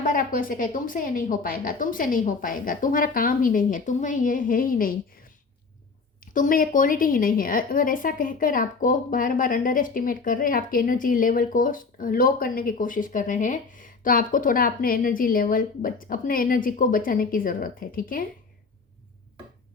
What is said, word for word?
बार आपको ऐसे कहे तुमसे ये नहीं हो पाएगा, तुमसे नहीं हो पाएगा, तुम्हारा काम ही नहीं है, तुम्हें ये है ही नहीं, तुम्हें ये क्वालिटी ही नहीं है, अगर ऐसा कहकर आपको बार बार अंडर एस्टिमेट कर रहे हैं, आपकी एनर्जी लेवल को लो करने की कोशिश कर रहे हैं, तो आपको थोड़ा अपने एनर्जी लेवल बच अपने एनर्जी को बचाने की ज़रूरत है। ठीक है।